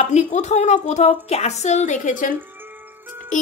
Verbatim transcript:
আপনি কোথাও না কোথাও ক্যাসেল দেখেছেন।